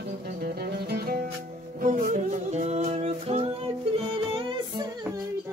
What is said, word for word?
Vurur kalplere sevda.